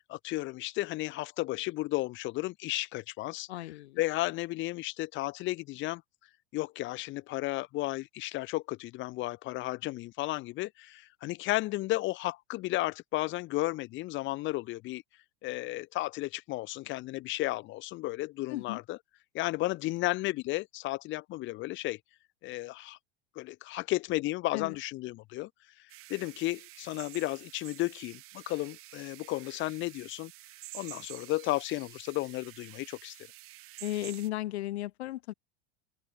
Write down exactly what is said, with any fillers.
Atıyorum, işte, hani, hafta başı burada olmuş olurum, iş kaçmaz Ay. veya ne bileyim, işte, tatile gideceğim. Yok ya, şimdi para bu ay işler çok kötüydü, ben bu ay para harcamayayım falan gibi. Hani, kendimde o hakkı bile artık bazen görmediğim zamanlar oluyor. Bir, eee, tatile çıkma olsun, kendine bir şey alma olsun, böyle Hı hı. durumlarda. Yani, bana dinlenme bile, tatil yapma bile böyle şey, eee, ha böyle hak etmediğimi bazen Evet. düşündüğüm oluyor. Dedim ki sana biraz içimi dökeyim. Bakalım, eee, bu konuda sen ne diyorsun? Ondan sonra da tavsiyen olursa da onları da duymayı çok isterim. Eee, elimden geleni yaparım tabii.